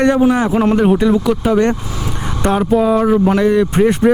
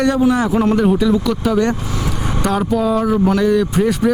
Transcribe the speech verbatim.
যাবো না, এখন আমাদের হোটেল বুক করতে হবে, তারপর মানে ফ্রেশ ফ্রেশ